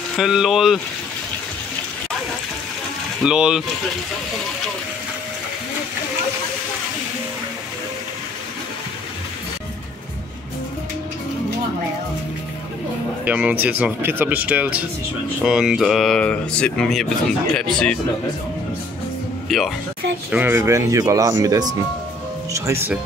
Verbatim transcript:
Lol. Lol. Wir haben uns jetzt noch Pizza bestellt und äh, sippen hier ein bisschen Pepsi. Ja. Junge, wir werden hier überladen mit Essen. Scheiße.